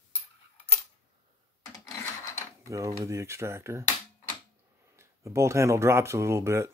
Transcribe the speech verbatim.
Go over the extractor. The bolt handle drops a little bit